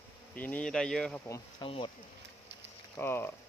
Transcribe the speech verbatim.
ปีนี้ได้เยอะครับผมทั้งหมดก็